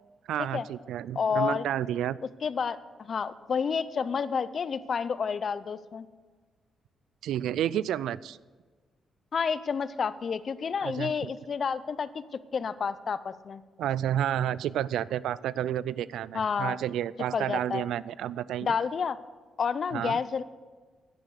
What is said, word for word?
हाँ ठीक हाँ है। ठीक है, नमक और डाल दिया अब। उसके बाद हाँ, वही एक चम्मच भर के रिफाइंड ऑयल डाल दो उसमें। ठीक है, एक ही चम्मच। हाँ, एक चम्मच काफी है, क्योंकि ना अच्छा ये ठीक इसलिए डालते हैं ताकि चिपके ना पास्ता आपस में। है। अच्छा हाँ हाँ, चिपक जाता है पास्ता, कभी कभी देखा है मैंने। हाँ हाँ, चलिए चिपक पास्ता डाल जाता दिया है। मैंने, अब बताइए। डाल दिया। और ना हाँ। गैस